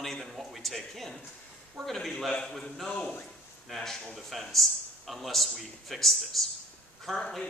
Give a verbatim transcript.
money than what we take in, we're going to be left with no national defense unless we fix this. Currently,